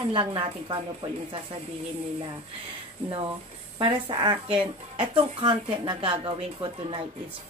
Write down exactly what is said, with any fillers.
lang natin kung ano po yung sasabihin nila, no? Para sa akin, etong content na gagawin ko tonight is